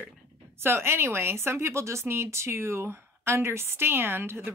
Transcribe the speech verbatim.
So anyway, some people just need to understand the